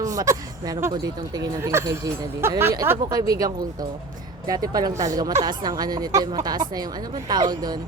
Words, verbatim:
Meron po ditong tingin ng tingin kay Gina din. Ito po kaibigan kong to. Dati pa lang talaga, mataas ng ano nito, mataas na yung, ano bang tawag doon?